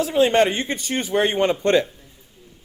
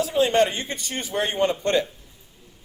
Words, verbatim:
doesn't really matter. You could choose where you want to put it.